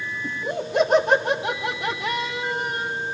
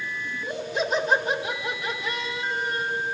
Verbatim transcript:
(no speech)